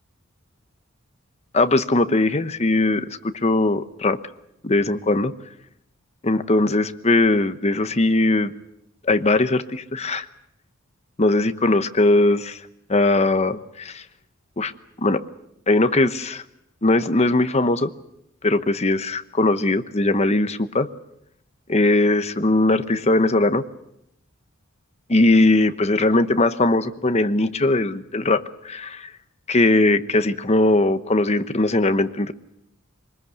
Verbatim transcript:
Ah, pues como te dije, sí escucho rap de vez en cuando. Entonces, pues de eso sí hay varios artistas. No sé si conozcas a... uf, bueno, hay uno que es no es, no es muy famoso, pero pues sí es conocido, que se llama Lil Supa. Es un artista venezolano y pues es realmente más famoso como en el nicho del, del rap que, que así como conocido internacionalmente.